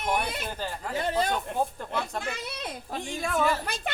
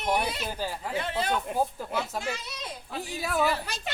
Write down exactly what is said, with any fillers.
ขอให้เจอแต่ประสบพบแต่ความสำเร็จมีอีกแล้วเหรอ